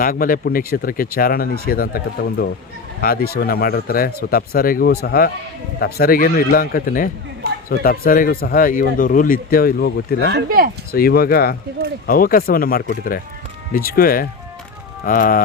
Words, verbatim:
ನಾಗಮಲೆ ಪುಣ್ಯಕ್ಷೇತ್ರಕ್ಕೆ ಚಾರಣ ನಿಷೇಧ ಅಂತಕ್ಕಂಥ ಒಂದು ಆದೇಶವನ್ನು ಮಾಡಿರ್ತಾರೆ. ಸೊ ತಪ್ಸರಿಗೂ ಸಹ ತಪ್ಸರಿಗೇನು ಇಲ್ಲ ಅನ್ಕೋತೀನಿ. ಸೊ ತಪ್ಸರಿಗೂ ಸಹ ಈ ಒಂದು ರೂಲ್ ಇತ್ತೋ ಇಲ್ವೋ ಗೊತ್ತಿಲ್ಲ. ಸೊ ಇವಾಗ ಅವಕಾಶವನ್ನು ಮಾಡಿಕೊಟ್ಟಿದ್ದಾರೆ. ನಿಜಕ್ಕೂ